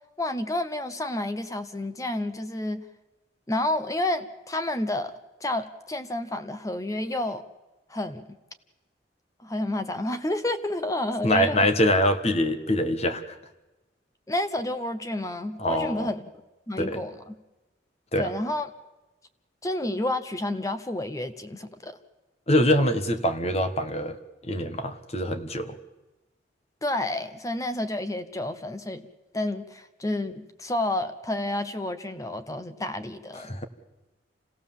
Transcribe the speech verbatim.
哇，你根本没有上满一个小时，你竟然就是，然后因为他们的教健身房的合约又很，好像骂脏话，就是合约哪哪一很，间还要避雷避雷一下？那时候就 World Gym 吗？World Gym 不是很哦，难过对吗？对，对啊，然后就是你如果要取消，你就要付违约金什么的。而且我觉得他们一次绑约都要绑个一年嘛，就是很久。对，所以那时候就有一些纠纷，所以但就是所有朋友要去 World Gym 的，我都是大力的